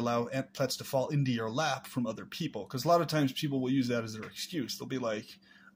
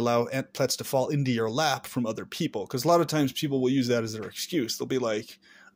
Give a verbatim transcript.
allow pets to fall into your lap from other people. Because a lot of times people will use that as their excuse. They'll be like,